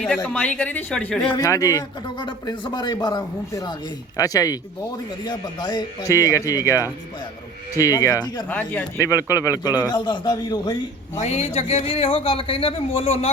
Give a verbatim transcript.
ਇਹਦੇ ਕਮਾਈ ਕਰੀ ਦੀ ਛੋਟੀ ਛੋਟੀ ਹਾਂਜੀ ਘਟੋ ਘਟ ਪ੍ਰਿੰਸ ਬਾਰੇ ਬਾਰਾਂ ਫੋਨ ਤੇਰਾ ਆ ਗਏ ਅੱਛਾ ਜੀ ਬਹੁਤ ਹੀ ਵਧੀਆ ਬੰਦਾ ਏ ਠੀਕ ਹੈ ਠੀਕ ਹੈ ਠੀਕ ਹੈ ਹਾਂਜੀ ਹਾਂਜੀ ਨਹੀਂ ਬਿਲਕੁਲ ਬਿਲਕੁਲ ਗੱਲ ਦੱਸਦਾ ਵੀਰ ਉਹੀ ਮੈਂ ਜੱਗੇ ਵੀਰ ਇਹੋ ਗੱਲ ਕਹਿੰਦਾ ਵੀ ਮੁੱਲ ਉਹਨਾਂ